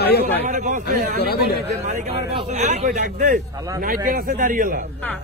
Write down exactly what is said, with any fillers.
মালিক আমার বস night gate আছে দাঁড়িয়ে